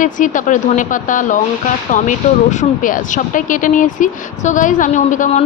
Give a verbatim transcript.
নিয়েছি, তারপরে ধনেপাতা, লঙ্কা, টমেটো, রসুন, পেঁয়াজ সবটাই কেটে নিয়েছি। সো গাইজ আমি অম্বিকা